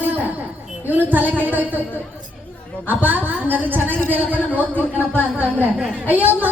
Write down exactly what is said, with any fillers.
ಇವನು ತಲೆ ಕೆಟ್ಟೋಯ್ತು. ಅಪ್ಪ ಹಂಗಾದ್ರೆ ಚೆನ್ನಾಗಿದೆ, ಓದ್ತೀನಿ ಕಣಪ್ಪ ಅಂತ ಅಂದ್ರೆ ಅಯ್ಯೋ